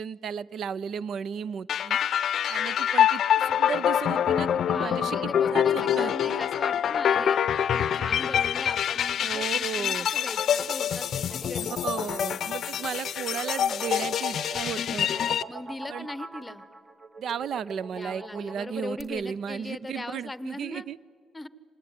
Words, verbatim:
त्याला ते लावलेले मणी, मोती आणि ती पण किती सुंदर दिसत होती ना, की माझ्याशी किती बोलत होती ना. असं वाटतं ना, अरे छान बनवलंय आपण. हो, हो. मग ते मला कोणालाच देण्याची इच्छा होत नव्हती. मग दिलं का पण नाही दिलं? द्यावं लागलं मला. द्यावं एक लागलं. मुलगा बरोबर घेऊन एवढी गेली मेहनत केली आहे तर माझी ती द्यावंच पण लागणार ना. ती.